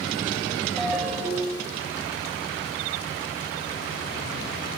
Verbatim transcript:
(no speech)